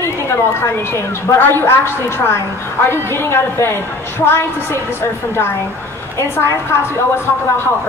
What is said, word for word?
anything about climate change, but are you actually trying? Are you getting out of bed, trying to save this earth from dying? In science class, we always talk about how